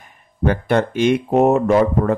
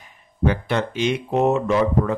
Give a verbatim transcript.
vector A co dot product